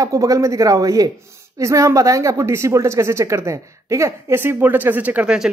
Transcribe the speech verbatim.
आपको बगल में दिख रहा होगा ये, इसमें हम बताएंगे आपको डीसी वोल्टेज कैसे चेक करते हैं, ठीक है, एसी वोल्टेज कैसे चेक करते हैं। चलिए